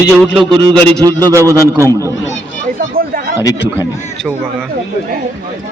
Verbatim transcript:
যে উঠলো গরুর গাড়ি ছুটলো, ব্যবধান কমলো আর একটুখানি।